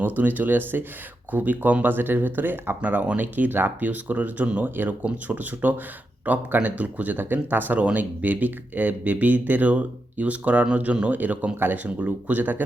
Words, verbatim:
নতুনই চলে আসছে খুবই কম বাজেটের ভেতরে। আপনারা অনেকেই রাফ ইউজ করার জন্য এরকম ছোট ছোট টপ কানের দুল খুঁজে থাকেন, তাছাড়াও অনেক বেবি বেবিদেরও ইউজ করানোর জন্য এরকম কালেকশনগুলো খুঁজে থাকেন।